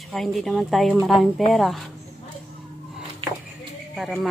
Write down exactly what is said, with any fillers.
Tsaka hindi naman tayo maraming pera para ma